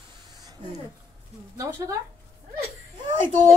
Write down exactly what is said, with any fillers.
নমস্কার। এই তো